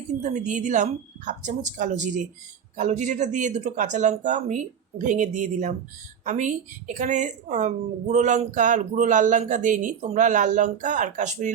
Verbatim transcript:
কিন্তু আমি দিয়ে দিলাম হাফ চামচ কালো জিরে। কালো জিরেটা দিয়ে দুটো কাঁচা লঙ্কা আমি ভেঙে দিয়ে দিলাম। আমি এখানে গুঁড়ো লঙ্কা গুঁড়ো লাল লঙ্কা দিইনি, তোমরা লাল লঙ্কা আর কাশ্মীরি